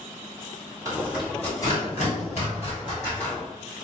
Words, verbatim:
(no speech)